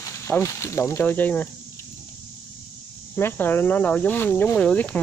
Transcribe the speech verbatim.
Không động chơi chơi mà mát là nó đâu giống giống lửa